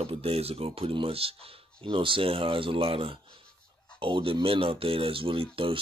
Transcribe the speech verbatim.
couple of days ago, pretty much, you know, saying how there's a lot of older men out there that's really thirsty.